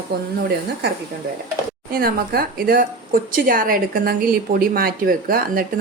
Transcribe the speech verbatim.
ഒന്നുകൂടി ഒന്ന് കറക്കിക്കൊണ്ട് വരാം. ഇനി നമുക്ക് ഇത് കൊച്ചു ജാറ എടുക്കുന്നെങ്കിൽ ഈ പൊടി മാറ്റി വെക്കുക. എന്നിട്ട്